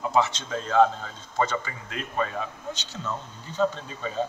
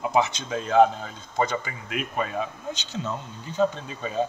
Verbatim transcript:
a partir da I A, né? Ele pode aprender com a I A. Eu acho que não, ninguém vai aprender com a I A.